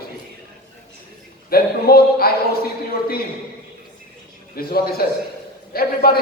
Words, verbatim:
Then promote I O C to your team. This is what they said. Everybody